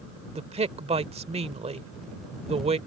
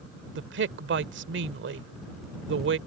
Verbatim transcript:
The pick bites meanly, the wick